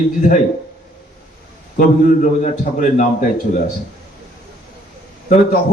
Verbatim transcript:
দ্বিধায় কবি রবীন্দ্রনাথ ঠাকুরের নামটাই চলে আসে। তবে তখন